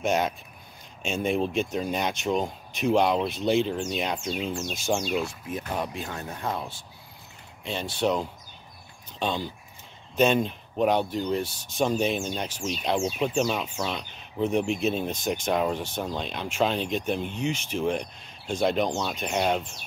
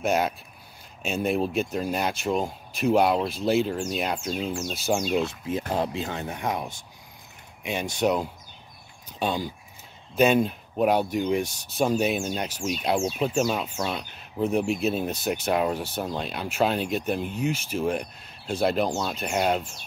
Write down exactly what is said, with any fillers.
back, and they will get their natural two hours later in the afternoon when the sun goes be, uh, behind the house. And so um, then what I'll do is someday in the next week, I will put them out front where they'll be getting the six hours of sunlight. I'm trying to get them used to it because I don't want to have